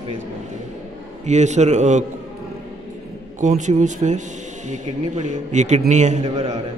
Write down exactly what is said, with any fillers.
Space मिलती है। ये सर आ, कौन सी वो स्पेस? ये किडनी पड़ी है। ये किडनी है। लिवर आ रहा है।